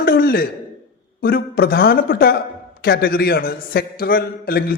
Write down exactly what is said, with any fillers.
ില് ഒരു പ്രധാനപ്പെട്ട കാറ്റഗറിയാണ് സെക്ടറൽ അല്ലെങ്കിൽ